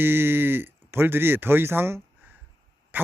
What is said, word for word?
이 벌들이 더 이상